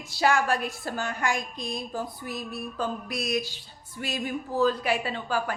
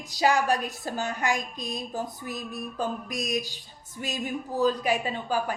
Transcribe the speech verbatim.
Siya bagay sa mga hiking, pang swimming, pang beach, swimming pool, kahit ano pa,